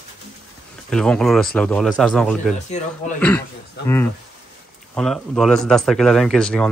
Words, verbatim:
Telefon qilaverasizlar, xudo xolasa arzon qilib beradi. Mana xudo xolasa dastlabkilar ham kelishgan